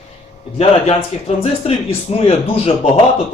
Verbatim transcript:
Для радянських транзисторів існує дуже багато